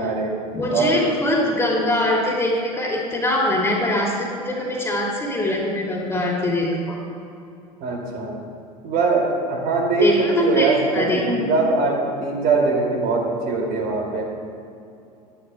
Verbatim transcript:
मुझे खुद गंगा आरती देखने का इतना मन है, पर आज तक मुझे कभी चांस ही नहीं मिला कि मैं गंगा आरती देखूं। अच्छा। वह, हाँ देख देखा सकती हो तुमने यार, इस बारी? गंगा आरती तीन चार जगह की बहुत अच्छी होती है वहां पे।